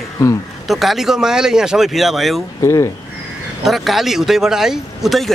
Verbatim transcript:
त कालीको मायाले यहाँ सबै फिदा भयो। तर काली उतैबाट आई उतै